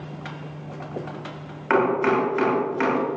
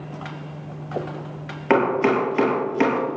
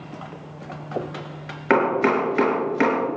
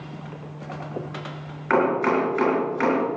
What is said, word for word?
(no speech)